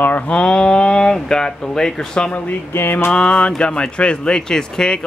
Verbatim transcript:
Are home, got the Lakers Summer League game on, got my Tres Leches cake